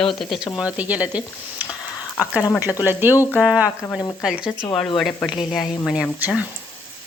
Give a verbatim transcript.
होतं त्याच्यामुळं ते गेलं. ते अक्काला म्हटलं तुला देऊ का? अक्का म्हणे मी कालच्याच वाळू वड्या पडलेल्या आहे म्हणे आमच्या.